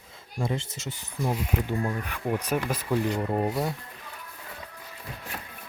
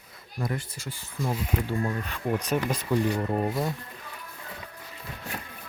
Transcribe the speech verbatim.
Нарешті щось нове придумали. О, це безкольорове.